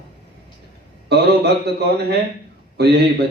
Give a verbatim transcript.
और वो भक्त कौन है? वो यही